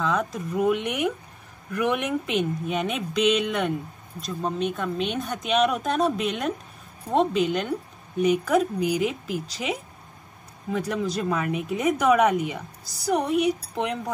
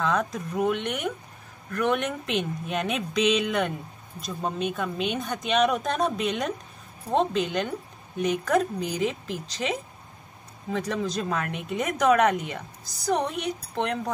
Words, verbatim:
हाथ rolling rolling pin यानी बेलन, जो मम्मी का मेन हथियार होता है ना बेलन, वो बेलन लेकर मेरे पीछे मतलब मुझे मारने के लिए दौड़ा लिया। सो so, ये पोएम